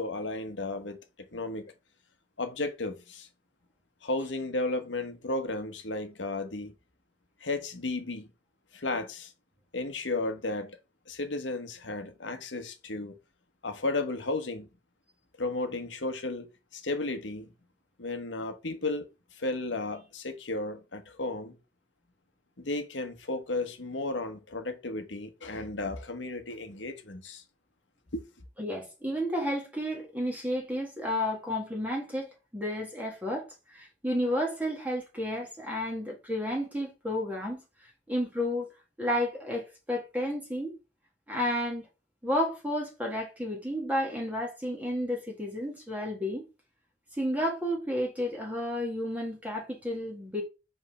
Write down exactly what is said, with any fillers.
aligned uh, with economic objectives. Housing development programs like uh, the H D B flats ensured that citizens had access to affordable housing, promoting social stability. When uh, people feel uh, secure at home, they can focus more on productivity and uh, community engagements. Yes, even the healthcare initiatives uh, complemented these efforts. Universal health cares and preventive programs improved like expectancy and workforce productivity by investing in the citizens' well-being. Singapore created a human capital